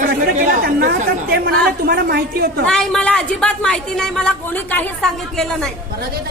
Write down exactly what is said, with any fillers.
प्रश्न केला त्यांना तर ते म्हणाले तुम्हाला माहिती होतं. नाही, मला अजिबात माहिती नाही. मला कोणी काहीच सांगितलेलं नाही.